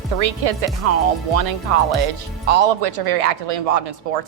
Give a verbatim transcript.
Three kids at home, one in college, all of which are very actively involved in sports.